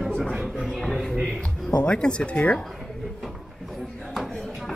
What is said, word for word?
Oh, I can sit here.